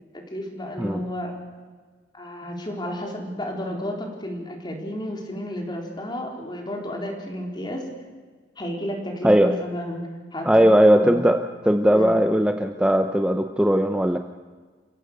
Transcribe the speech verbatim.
التكليف بقى اللي إمم. هو هتشوف على حسب بقى درجاتك في الأكاديمي والسنين اللي درستها وبرضه أدائك في الامتياز هيجي لك تكليف أيوه. مثلا أيوه، أيوه، هتاخده. تبدأ تبدأ بقى يقول لك أنت هتبقى دكتور عيون والّا